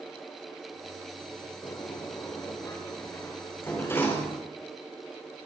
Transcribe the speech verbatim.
(no speech)